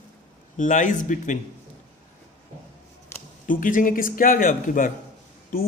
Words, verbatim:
lies between, to की जगह किस क्या आ गया अब की बार, टू